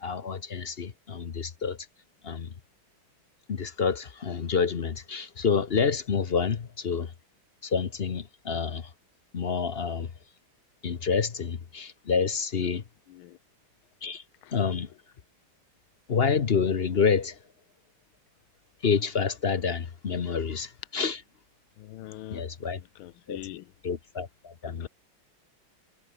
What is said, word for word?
our urgency um distort um distort um, judgment. So let's move on to something uh, more um, interesting. Let's see, um, why do regret age faster than memories? Uh, Yes, why do you can regret say age faster than memories?